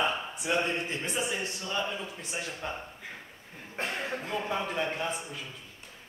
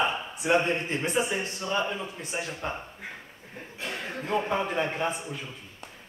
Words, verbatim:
C'est la vérité. Mais ça, ce sera un autre message à part. Nous, on parle de la grâce aujourd'hui.